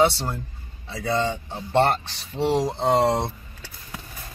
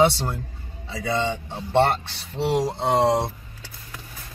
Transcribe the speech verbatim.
hustling. I got a box full of